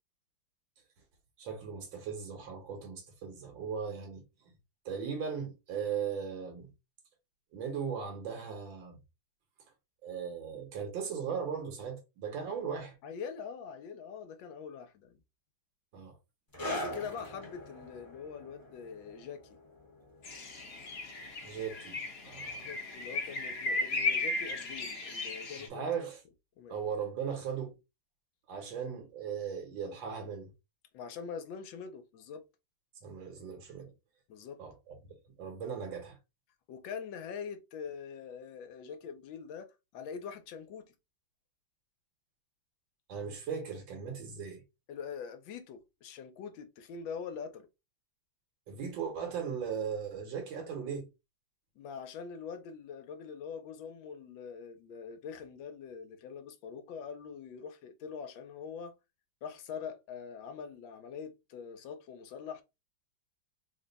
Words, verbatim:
شكله مستفز وحركاته مستفزة هو يعني. تقريبا آه، ميدو عندها آه، كانت لسه صغيرة برضه ساعتها، ده كان أول واحد. عيلة اه عيلة اه ده كان اول واحد يعني. اه. بعد كده بقى حبت ال- اللي هو الواد جاكي. جاكي. جاكي اللي هو كان ابن جاكي ابديل اللي انت كانت مامته عارف، ومات. هو ربنا خده عشان آه، يلحقها منه، وعشان ما يظلمش ميدو بالظبط. عشان ما يظلمش منه. بالظبط. اه ربنا ربنا نجدها. وكان نهاية آه، آه، جاكي ابريل ده على ايد واحد شنكوتي. انا مش فاكر كان مات ازاي. ال- آه، فيتو الشنكوتي التخين ده هو اللي قتله. فيتو قتل آه، جاكي، قتله ليه؟ ما عشان الواد ال- الراجل اللي هو جوز امه ال- ال- الرخم ده اللي اللي كان لابس باروكة قال له يروح يقتله عشان هو راح سرق، آه، عمل عملية آه، سطو مسلح